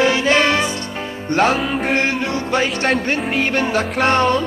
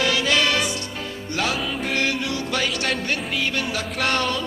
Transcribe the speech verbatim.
nennst. Lang genug war ich dein blindliebender Clown.